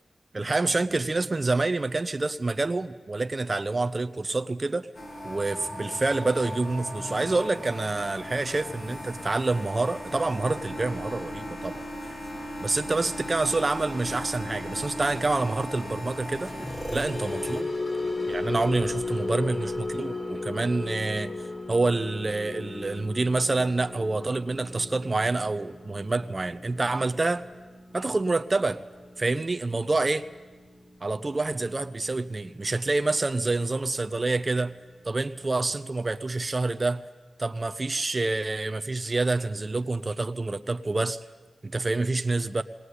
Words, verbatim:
الحقيقه مش هنكر في ناس من زمايلي ما كانش ده مجالهم، ولكن اتعلموه عن طريق كورسات وكده، وبالفعل بداوا يجيبوا منه فلوس. وعايز اقول لك انا الحقيقه شايف ان انت تتعلم مهاره، طبعا مهاره البيع مهاره رهيبه طبعا، بس انت بس بتتكلم على سوق العمل مش احسن حاجه. بس انت تعالى نتكلم على مهاره البرمجه كده، لا انت مطلوب. يعني انا عمري ما شفت مبرمج مش مطلوب. وكمان آه، هو ال- ال- المدير مثلا لا هو طالب منك تاسكات معينه او مهمات معينه، انت عملتها هتاخد مرتبك. فاهمني الموضوع ايه؟ على طول واحد زائد واحد بيساوي اتنين. مش هتلاقي مثلا زي نظام الصيدليه كده، طب انتوا اصل انتوا ما بعتوش الشهر ده، طب ما فيش آه، ما فيش زياده هتنزل لكم، انتوا هتاخدوا مرتبكم بس. انت فاهم؟ مفيش نسبه.